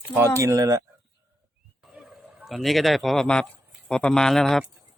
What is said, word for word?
พอกินเลยแหละตอนนี้ก็ได้พอประมาณพอประมาณแล้วนะครับ